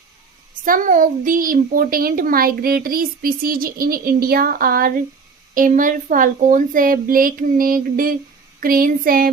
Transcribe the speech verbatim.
Some of the important migratory species in India are emmer falcons है, black-necked cranes हैं,